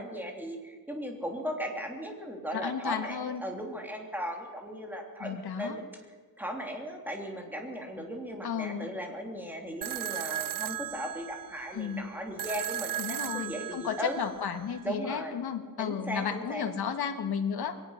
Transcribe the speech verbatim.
Ở nhà thì giống như cũng có cả cảm giác nó, gọi Nó là, an thỏa toàn mãn hơn. ừ, đúng rồi, an toàn với cộng như là thoải Ừm, nên đó. thỏa mãn á, tại vì mình cảm nhận được giống như mặt nạ Ừ. tự làm ở nhà thì giống như là hông có sợ bị độc hại này Ừm. nọ, thì da của mình nó sẽ Đúng hông có rồi, dễ bị không dị có chất ứng. bảo quản hay gì Đúng hết, rồi, đúng không? chính Ừ, mà xác, bạn chính cũng xác. hiểu rõ da của mình nữa.